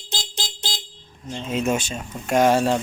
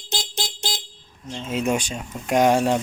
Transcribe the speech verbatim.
Nahilaw siya. Pagka